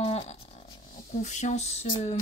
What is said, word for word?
confiance... Euh,